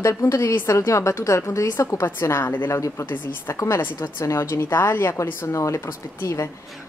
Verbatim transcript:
Dal punto di vista, l'ultima battuta, dal punto di vista occupazionale dell'audioprotesista, com'è la situazione oggi in Italia? Quali sono le prospettive?